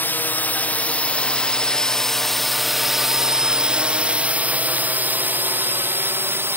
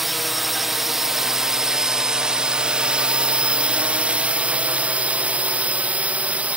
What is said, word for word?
(no speech)